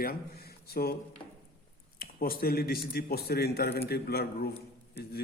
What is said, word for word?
So posteriorly D C T, posterior interventricular groove is the